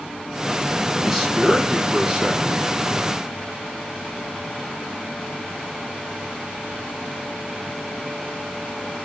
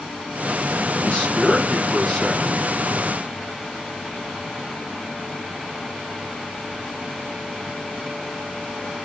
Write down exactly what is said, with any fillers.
He scared me for a second.